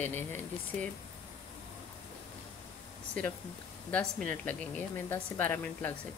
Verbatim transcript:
लेने हैं, जिससे सिर्फ दस मिनट लगेंगे, हमें दस से बारह मिनट लग सकते